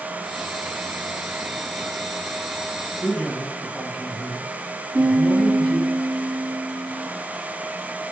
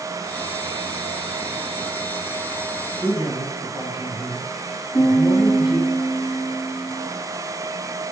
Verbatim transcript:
Two young people talking here. Mm.